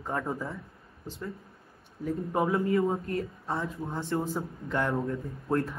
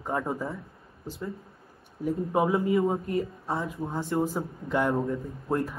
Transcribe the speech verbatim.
काट होता है उस पर, लेकिन प्रॉब्लम ये हुआ कि आज वहाँ से वो सब गायब हो गए थे, कोई था